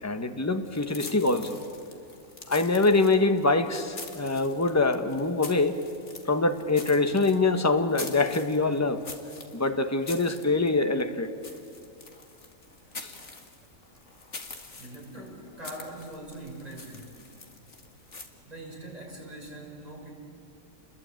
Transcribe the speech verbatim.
and it looked futuristic also. I never imagined bikes uh, would uh, move away from the a traditional engine sound that we all love, but the future is clearly electric. Electric car is also impressive. The instant acceleration, no